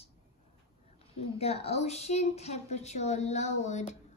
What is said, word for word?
The ocean temperature lowered